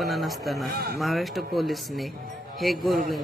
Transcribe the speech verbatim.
नसताना महाराष्ट्र पोलिसने हे गोर